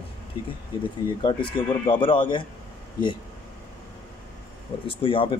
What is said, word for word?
ठीक है। ये देखें ये कट इसके ऊपर बराबर आ गया है ये, और इसको यहाँ पे